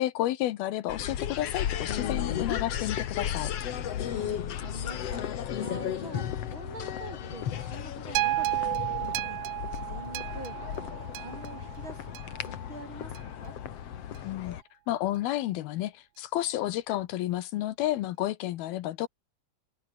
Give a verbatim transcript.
ご意見があれば教えてくださいと自然に促してみてください。まあ、オンラインではね、少しお時間を取りますので、まあ、ご意見があればど